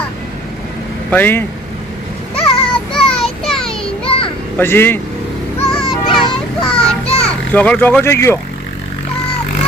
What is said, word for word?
પછી પછી ચોકડ ચોકડ જોઈ ગયો.